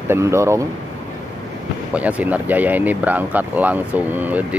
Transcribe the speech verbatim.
tim dorong. Pokoknya Sinar Jaya ini berangkat langsung di